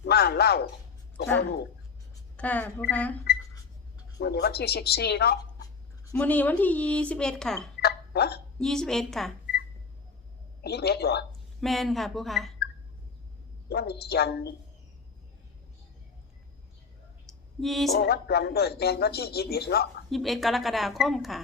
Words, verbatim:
มาเล่าก็บ่รู้ค่ะผู้ค้ามื้อนี้วันที่สิบสี่เนาะมื้อนี้วันที่ยี่สิบเอ็ดค่ะฮะยี่สิบเอ็ดค่ะยี่สิบเอ็ดบ่แม่นค่ะผู้ค้าวันจันทร์ยี่สิบวันจันทร์เด้อแม่นวันที่ยี่สิบเอ็ดเนาะยี่สิบเอ็ดกรกฎาคมค่ะ